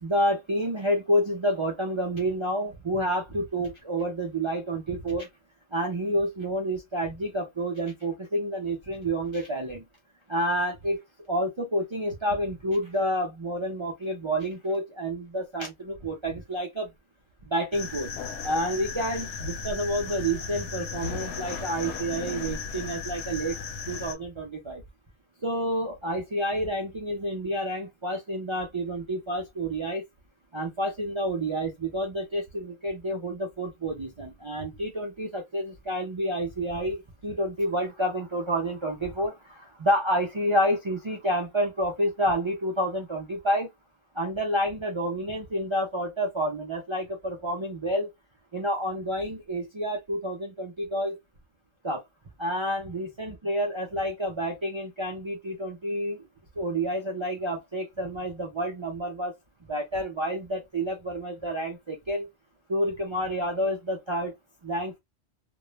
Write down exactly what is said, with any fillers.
The team head coach is the Gautam Gambhir now, who have to took over the July twenty-fourth, and he was known his strategic approach and focusing the nurturing younger talent. And it's also coaching staff include the Moran Moklet bowling coach and the Santanu Kotak is like a batting coach. And we can discuss about the recent performance like I C I rating as like a late twenty twenty-five. So I C I ranking is India ranked first in the T twenty first O D Is and first in the O D Is because the Test cricket they hold the fourth position and T twenty success can be I C I T twenty World Cup in twenty twenty-four, the I C I C C Champion Trophies the early twenty twenty-five, underlying the dominance in the shorter format as like a performing well in the ongoing Asia twenty twenty Cup. And recent player as like a batting in can be T twenty O D Is as like Abhishek Sharma is the world number one batter while that Tilak Verma is the ranked second. Surya Kumar Yadav is the third ranked